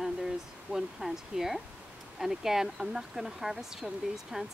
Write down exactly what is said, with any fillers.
And there's one plant here. And again, I'm not going to harvest from these plants